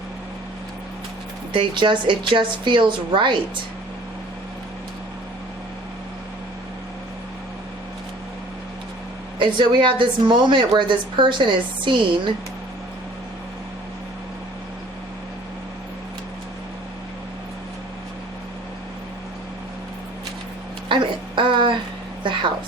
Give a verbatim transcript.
They just, it just feels right. And so we have this moment where this person is seen. I mean, uh, the house.